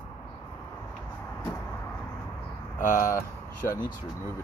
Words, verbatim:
Uh, should I need to remove it?